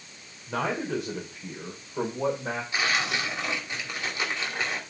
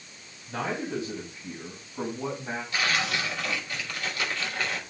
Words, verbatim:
Neither does it appear from what maps